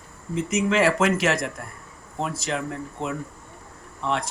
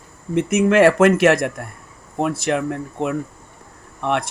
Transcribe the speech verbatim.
meeting में appoint किया जाता है, कौन चेयरमैन, कौन